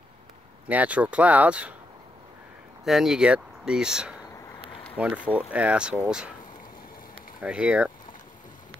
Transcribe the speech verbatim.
natural clouds, then you get these wonderful assholes right here.